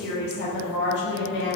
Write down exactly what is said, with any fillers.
series have been largely abandoned.